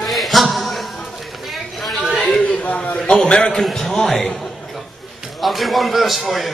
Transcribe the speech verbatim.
Huh? Oh, American Pie. I'll do one verse for you.